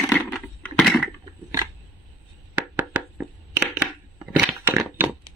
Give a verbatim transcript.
(no speech)